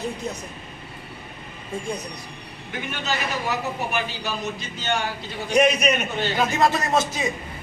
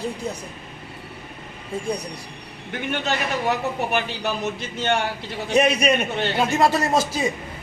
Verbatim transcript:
কি আছে কি আছে বিভিন্ন জায়গাতে ওয়াকফ প্রপার্টি বা মসজিদ নিয়ে কিছু কথা এই যে গান্ধী মাতনি মসজিদ